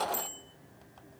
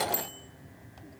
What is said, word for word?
(no speech)